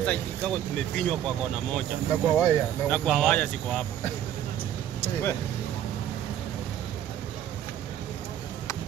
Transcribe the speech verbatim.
Sasa ikawa tumepinywa kwa kona moja. Na kwa waya. Na kwa waya siko hapa. Wewe